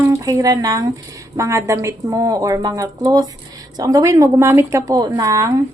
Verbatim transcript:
pahiran ng mga damit mo or mga clothes. So, ang gawin mo, gumamit ka po ng